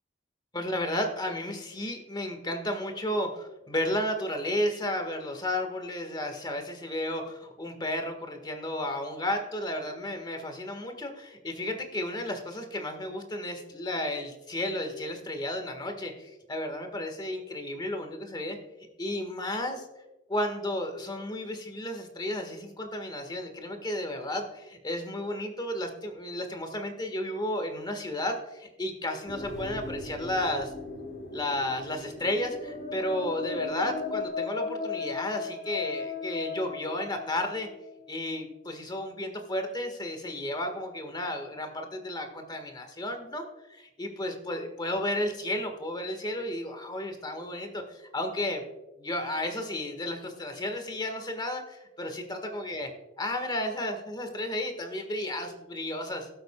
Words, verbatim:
Pues la verdad, a mí me sí me encanta mucho ver la naturaleza, ver los árboles, ya si a veces si veo un perro correteando a un gato, la verdad me me fascina mucho. Y fíjate que una de las cosas que más me gustan es la el cielo, el cielo estrellado en la noche. La verdad me parece increíble lo bonito que se ve, y más cuando son muy visibles las estrellas así sin contaminación. Créeme que de verdad es muy bonito. Lasti lastimosamente yo vivo en una ciudad y casi no se pueden apreciar las las las estrellas, pero de verdad, cuando tengo la oportunidad, así que que llovió en la tarde y, pues, hizo un viento fuerte, se se lleva como que una gran parte de la contaminación, ¿no? Y, pues, pue puedo ver el cielo, puedo ver el cielo y digo: "Ah, oye, está muy bonito". Aunque yo a eso sí, de las constelaciones sí ya no sé nada, pero sí trato como que: "Ah, mira, esas esas estrellas ahí también brillas brillosas".